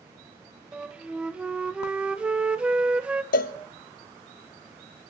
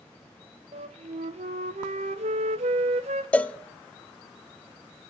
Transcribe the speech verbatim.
(no speech)